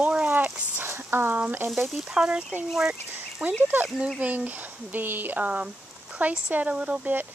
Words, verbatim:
borax um, and baby powder thing worked. We ended up moving the um, clay set a little bit